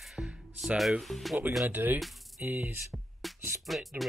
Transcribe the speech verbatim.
So what we're going to do is split the